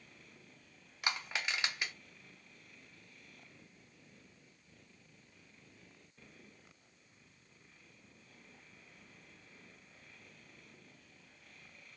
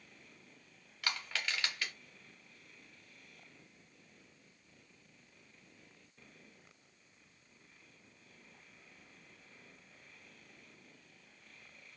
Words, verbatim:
(no speech)